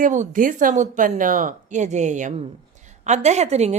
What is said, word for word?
ബുദ്ധി സമുത്പന്ന യജേയം. അദ്ദേഹത്തിന് ഇങ്ങനെ